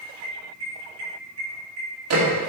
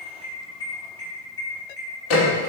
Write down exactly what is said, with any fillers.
(no speech)